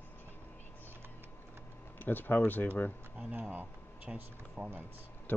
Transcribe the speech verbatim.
It's power saver. I know. Change the performance.